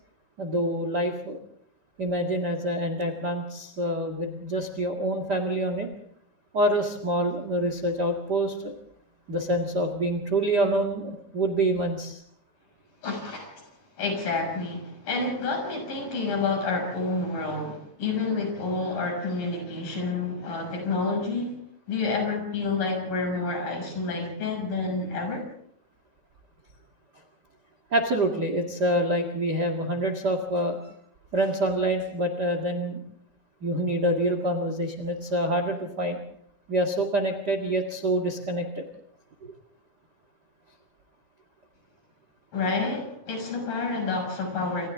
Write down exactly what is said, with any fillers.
though life imagine as an entire plants uh, with just your own family on it, or a small research outpost, the sense of being truly alone would be immense. Exactly. And it got me thinking about our own world. Even with all our communication uh, technology, do you ever feel like we're more isolated than ever? Absolutely, it's uh, like we have hundreds of uh, friends online, but uh, then you need a real conversation. It's uh, harder to find. We are so connected yet so disconnected. Right? It's the paradox of our